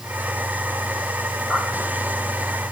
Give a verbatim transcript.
(no speech)